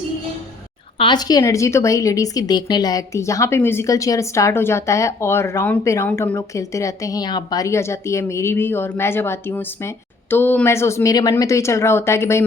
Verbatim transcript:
आज की एनर्जी तो भाई लेडीज़ की देखने लायक थी। यहाँ पे म्यूज़िकल चेयर स्टार्ट हो जाता है और राउंड पे राउंड हम लोग खेलते रहते हैं। यहाँ बारी आ जाती है मेरी भी और मैं जब आती हूँ उसमें तो मैं सोच मेरे मन में तो ये चल रहा होता है कि भाई